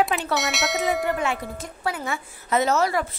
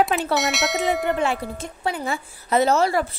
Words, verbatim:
பண்ணிக்கோங்க. பக்கத்தில் இருக்கிற பெல் ஐகானை கிளிக் பண்ணுங்கள். அதில் ஆல் ஆப்ஷன்